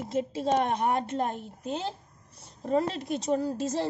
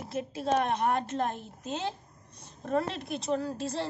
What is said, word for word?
గట్టిగా హార్డ్లా అయితే రెండిటికి చూడండి డిజైన్